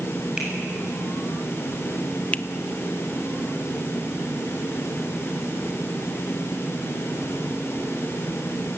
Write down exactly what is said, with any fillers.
(no speech)